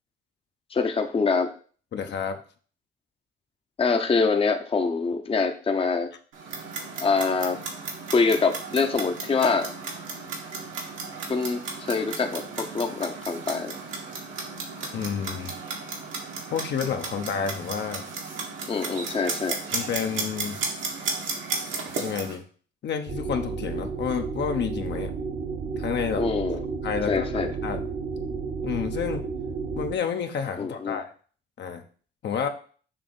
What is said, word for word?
สวัสดีครับคุณดาบสวัสดีครับอ่าคือวันเนี้ยผมอยากจะมาอ่าคุยเกี่ยวกับเรื่องสมมติที่ว่าคุณเคยรู้จักแบบพวกโลกหลังความตายอืมพวกชีวิตหลังความตายผมว่าอืมอืมใช่ใช่มันเป็นยังไงดีเรื่องที่ทุกคนถกเถียงเนาะว่าว่ามันมีจริงไหมอ่ะทั้งในแบบอืมไทยแล้วใช่ก็ใช่ต่างชาติอืมซึ่งมันก็ยังไม่มีใครหาอืคำตอบได้มอ่าผมว่า